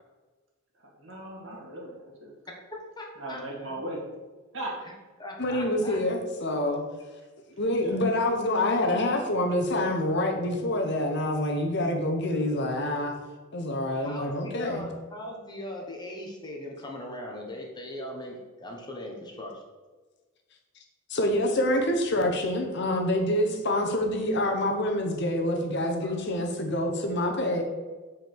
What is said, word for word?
No, not really. I make my way. When he was here, so we. But I was going. I had a hat for him this time right before that, and I was like, "You gotta go get it." He's like, "Ah, that's all right." I'm How's like, the "Okay." uh, how's the uh the A Stadium coming around? Are they they uh make I'm sure they're in construction. So yes, they're in construction. Um, they did sponsor the uh, my women's gala. If you guys get a chance to go to my page,